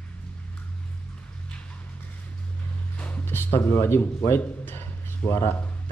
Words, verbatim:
Astagfirullahaladzim, wait, suara